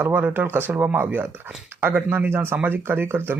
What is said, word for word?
સારવાર હેઠળ ખસેડવામાં આવ્યા હતા. આ ઘટનાની જાણ સામાજિક કાર્યકર